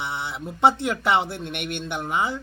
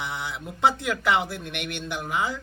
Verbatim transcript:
முப்பத்தி எட்டாவது நினைவேந்தல் நாள்